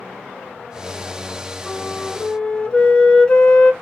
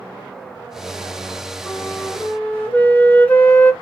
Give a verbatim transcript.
(no speech)